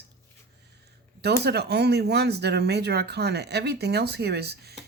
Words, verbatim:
Those are the only ones that are major arcana. Everything else here is